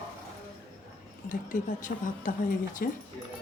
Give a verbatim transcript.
দেখতেই পাচ্ছ ভাতটা হয়ে গেছে।